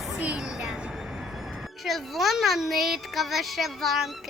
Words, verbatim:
весілля. Червона нитка вишиванки.